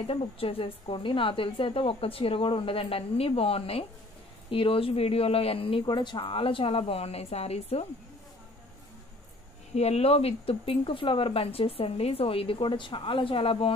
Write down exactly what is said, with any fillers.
అయితే బుక్ చేసేసుకోండి. నాకు తెలిసి అయితే ఒక్క చీర కూడా ఉండదండి, అన్నీ బాగున్నాయి. ఈరోజు వీడియోలో అన్నీ కూడా చాలా చాలా బాగున్నాయి saris. Yellow with pink flower bunches అండి. సో ఇది కూడా చాలా చాలా బాగుంది.